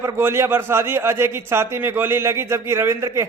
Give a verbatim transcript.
पर गोलियां बरसा दी। अजय की छाती में गोली लगी जबकि रविंद्र के